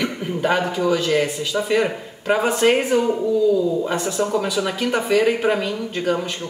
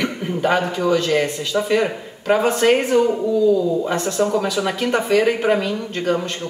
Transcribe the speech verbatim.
dado que hoje é sexta-feira, para vocês o, o, a sessão começou na quinta-feira e para mim, digamos que